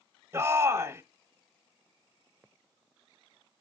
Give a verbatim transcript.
Die!